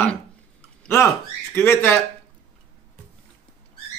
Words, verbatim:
Ah. No, scrivete